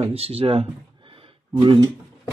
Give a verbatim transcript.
This is a room